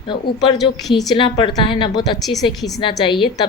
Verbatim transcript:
ऊपर जो खींचना पड़ता है ना, बहुत अच्छी से खींचना चाहिए, तब